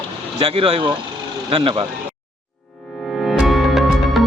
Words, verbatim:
ଜାଗି ରହିବ। ଧନ୍ୟବାଦ।